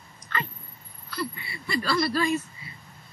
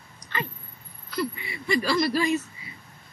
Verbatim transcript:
Ay! Nag-ano guys?